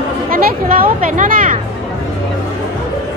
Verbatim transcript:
cái này chú là ốp bên đó nè.